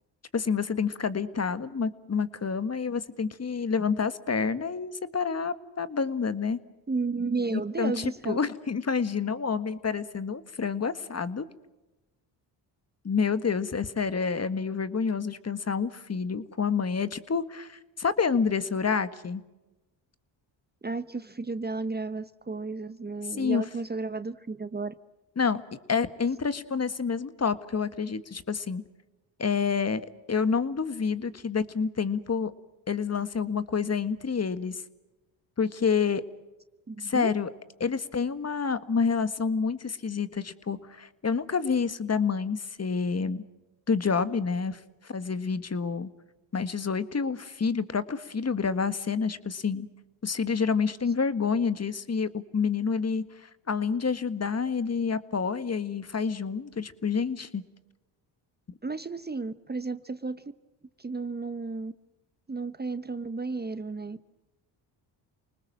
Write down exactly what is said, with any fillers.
Tipo assim, você tem que ficar deitado numa, numa cama e você tem que levantar as pernas e separar a banda, né? Meu Então, Deus do tipo, céu. imagina um homem parecendo um frango assado. Meu Deus, é sério, é, é meio vergonhoso de pensar um filho com a mãe. É tipo, sabe a Andressa Urach? Ai, que o filho dela grava as coisas, né? E Sim, o ela fi- começou a gravar do filho agora. não, é, entra tipo nesse mesmo tópico, eu acredito. Tipo assim, é, eu não duvido que daqui a um tempo eles lancem alguma coisa entre eles. Porque, Uhum. sério, eles têm uma, uma relação muito esquisita. Tipo, eu nunca vi isso da mãe ser do job, né? Fazer vídeo mais dezoito e o filho, o próprio filho, gravar a cena. Tipo assim, os filhos geralmente têm vergonha disso e o menino, ele, além de ajudar, ele apoia e faz junto. Tipo, gente, Mas, tipo assim, por exemplo, você falou que, que não, não, nunca entram no banheiro, né?